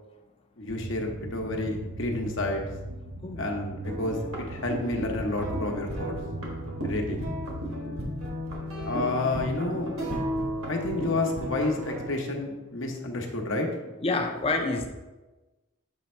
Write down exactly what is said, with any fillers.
You share it a very great insights, and because it helped me learn a lot from your thoughts. Really, uh, you know, I think you ask why is expression misunderstood, right? Yeah, why is